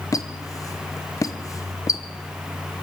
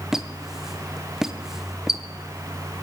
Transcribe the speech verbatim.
(no speech)